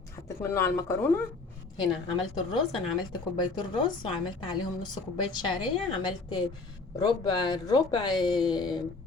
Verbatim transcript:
حطيت منه على المكرونه. هنا عملت الرز، انا عملت كوبايتين رز وعملت عليهم نص كوبايه شعريه، عملت ربع ربع